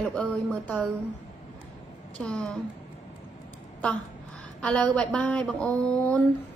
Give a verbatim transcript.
lục ơi mưa từ cha ta alo bye bye bông ôn